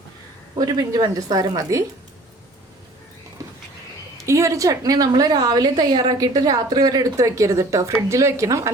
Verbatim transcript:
ഒരു പിഞ്ച് പഞ്ചസാര മതി. ഈ ഒരു ചട്നി നമ്മൾ രാവിലെ തയ്യാറാക്കിയിട്ട് രാത്രി വരെ എടുത്ത് വെക്കരുത് കേട്ടോ, ഫ്രിഡ്ജിൽ വെക്കണം.